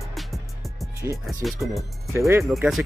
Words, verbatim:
¿Sí? Así es como se ve, lo que hace